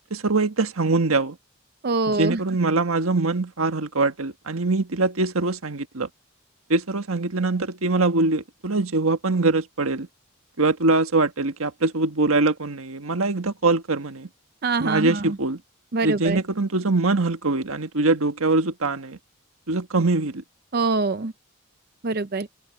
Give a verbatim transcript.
ते सर्व एकदा सांगून द्यावं. हो. जेणेकरून मला माझं मन फार हलकं वाटेल आणि मी तिला ते सर्व सांगितलं. ते सर्व सांगितल्यानंतर ती मला बोलली, "तुला जेव्हा पण गरज पडेल किंवा तुला असं वाटेल, की आपल्यासोबत बोलायला कोण नाहीये, मला एकदा कॉल कर," म्हणे. हां, हां, "माझ्याशी हां. बोल." ते बरोबर. जेणेकरून तुझं मन हलकं होईल आणि तुझ्या डोक्यावर जो ताण आहे, तुझा कमी होईल. हो, बरोबर.